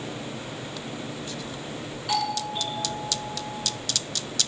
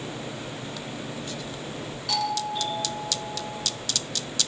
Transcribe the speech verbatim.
(no speech)